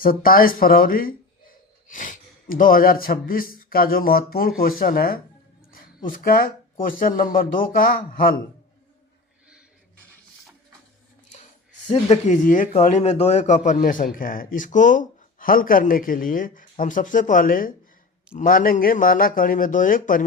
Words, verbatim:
सत्ताईस फरवरी दो हज़ार छब्बीस का जो महत्वपूर्ण क्वेश्चन है उसका क्वेश्चन नंबर दो का हल। सिद्ध कीजिए कहानी में दो एक अपरिमेय संख्या है। इसको हल करने के लिए हम सबसे पहले मानेंगे माना कहानी में दो एक परिमेय